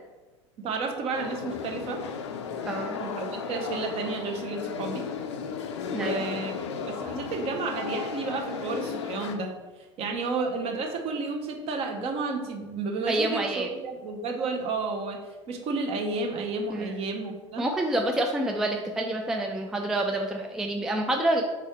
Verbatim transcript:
اتعرفت بقى على ناس مختلفة، اه حولت شلة تانية غير شلة صحابي. نعم. بس حسيت الجامعة أريح لي بقى في حوار الصحيان ده. يعني هو المدرسة كل يوم ستة، لا الجامعة انت ايام بمزاجك وايام. شغلك والجدول، اه مش كل الأيام، أيام مم. وأيام وكده. ممكن تظبطي اصلا جدولك، تخلي مثلا المحاضره بدل ما تروح، يعني بيبقى محاضره